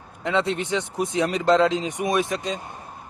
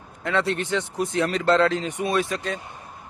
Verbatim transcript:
એનાથી વિશેષ ખુશી અમીર બારાડીની શું હોઈ શકે?